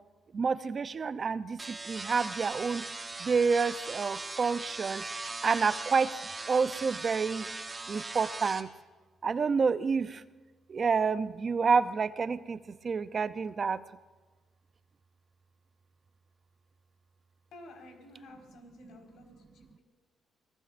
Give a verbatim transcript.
motivation and discipline have their own various uh, functions and are quite also very important. I don't know if um, you have like anything to say regarding that. I do have something I would love to chip